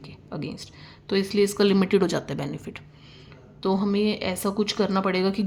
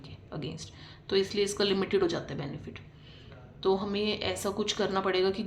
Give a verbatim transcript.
के अगेंस्ट, तो इसलिए इसका लिमिटेड हो जाता है बेनिफिट। तो हमें ऐसा कुछ करना पड़ेगा कि